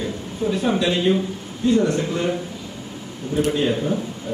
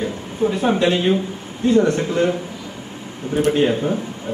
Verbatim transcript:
So that's why I'm telling you, these are the circular, everybody have a